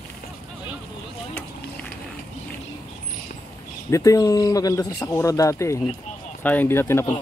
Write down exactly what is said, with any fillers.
Dito yung maganda sa Sakura dati eh. Sayang di natin napunta.